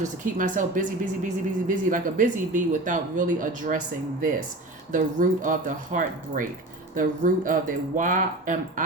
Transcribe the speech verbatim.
just to keep myself busy, busy, busy, busy, busy, like a busy bee without really addressing this, the root of the heartbreak, the root of the why am I